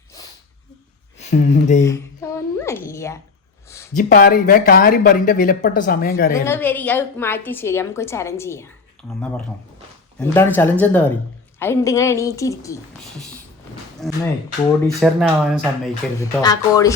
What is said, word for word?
ഒന്നുമില്ല. ഇജ്ജ് പറ കാര്യം പറ, വിലപ്പെട്ട സമയം കാര്യം മാറ്റി ശരി, നമുക്ക് ചലഞ്ച് ചെയ്യാം. എന്നാ പറഞ്ഞോ, എന്താണ് ചലഞ്ച്? എന്താ പറയും? അത് എണീറ്റിരിക്കും. കോടീശ്വരനാവാനും സമ്മതിക്കരുത് കേട്ടോ.